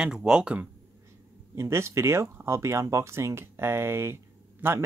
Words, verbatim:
and welcome. In this video I'll be unboxing a Nightmare